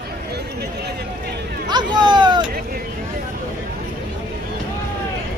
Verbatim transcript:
আগুন